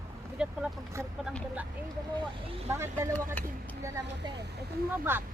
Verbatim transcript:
Bigat pala pag sarpan ang dala. Eh, dalawa eh. Bakit dalawa kasi dinala mo, te? Eh, kung mabat.